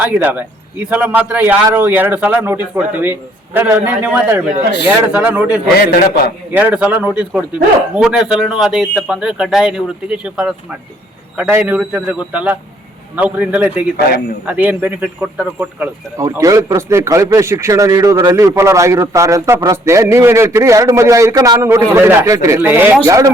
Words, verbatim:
ಆಗಿದಾವೆ. ಈ ಸಲ ಮಾತ್ರ ಯಾರು ಎರಡು ಸಲ ನೋಟಿಸ್ ಕೊಡ್ತೀವಿ, ಮಾತಾಡ್ಬೇಡಿ, ಎರಡು ಸಲ ನೋಟಿಸ್ ಎರಡು ಸಲ ನೋಟಿಸ್ ಕೊಡ್ತೀವಿ. ಮೂರನೇ ಸಲನೂ ಅದೇ ಇತ್ತಪ್ಪ ಅಂದ್ರೆ ಕಡ್ಡಾಯ ನಿವೃತ್ತಿಗೆ ಶಿಫಾರಸು ಮಾಡ್ತೀವಿ. ಕಡ್ಡಾಯ ನಿವೃತ್ತಿ ಅಂದ್ರೆ ಗೊತ್ತಲ್ಲ, ನೌಕರಿಯಿಂದಲೇ ತೆಗಿತಾರೆ, ಅದೇನ್ ಬೆನಿಫಿಟ್ ಕೊಡ್ತಾರೋ ಕೊಟ್ಟು ಕಳಿಸ್ತಾರೆ. ಅವ್ರು ಕೇಳಿದ ಪ್ರಶ್ನೆ ಕಳಪೆ ಶಿಕ್ಷಣ ನೀಡುವುದರಲ್ಲಿ ವಿಫಲರಾಗಿರುತ್ತಾರೆ ಅಂತ ಪ್ರಶ್ನೆ. ನೀವೇನ್ ಹೇಳ್ತೀರಿ? ಎರಡು ಮದುವೆ ಆಗಿದ್ದಕ್ಕೆ ನಾನು ನೋಟಿಸ್ ಹೇಳ್ತೀರಿ.